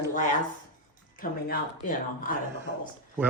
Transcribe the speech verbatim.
laugh coming out, you know, out of the holes. Well,